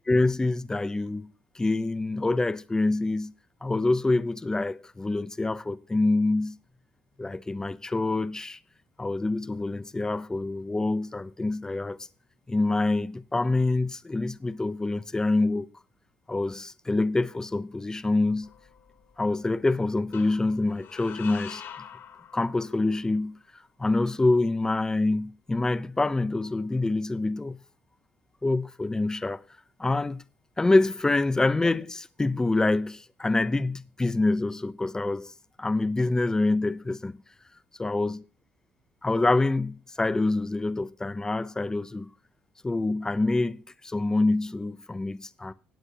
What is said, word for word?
experiences that you gain, other experiences. I was also able to like volunteer for things like in my church. I was able to volunteer for works and things like that. In my department, a little bit of volunteering work. I was elected for some positions. I was selected for some positions in my church, in my s- campus fellowship, and also in my in my department. Also did a little bit of work for them, sha. And I met friends, I met people like, and I did business also because I was I'm a business oriented person. So I was I was having side hustles a lot of time. I had side hustle, so I made some money too from it. And